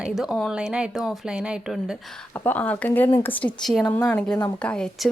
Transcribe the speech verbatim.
ഇത് ഓൺലൈനായിട്ടും ഓഫ്ലൈനായിട്ടും ഉണ്ട്. അപ്പോൾ ആർക്കെങ്കിലും നിങ്ങൾക്ക് സ്റ്റിച്ച് ചെയ്യണം എന്നാണെങ്കിൽ നമുക്ക് അയച്ച്